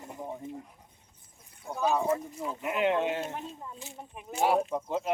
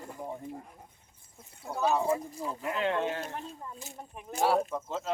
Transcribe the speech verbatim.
บอกให้ออกปลาอ่อนยุบๆนะมันนี่มันแข็งแรงปรากฏ